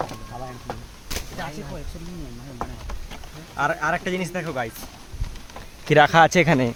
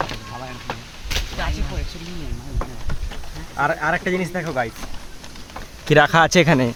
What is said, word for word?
আর আর একটা জিনিস দেখো গাইস কি রাখা আছে এখানে।